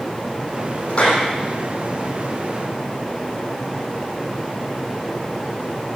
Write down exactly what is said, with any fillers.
(no speech)